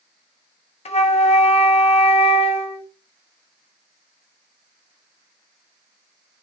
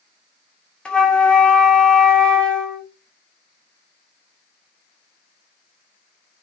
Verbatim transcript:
(no speech)